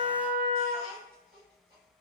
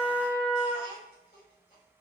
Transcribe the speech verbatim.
(no speech)